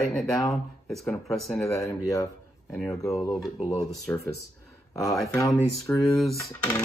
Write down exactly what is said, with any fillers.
tighten it down, it's going to press into that M D F and it'll go a little bit below the surface. Uh, I found these screws in